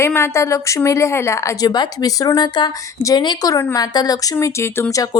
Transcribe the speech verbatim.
माता लक्ष्मी लिहायला अजिबात विसरू नका, जेणेकरून माता लक्ष्मीची तुमच्या